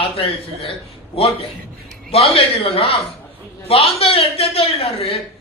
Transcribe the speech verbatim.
ಆತ ಇಸಿದೆ ಓಕೆ ಬಾಂಬೆ ಇಲ್ವನಾ ಬಾಂಬೆ ಎಡ್ಜೆಟ್ ಹೇಳಿದಾರ್ರಿ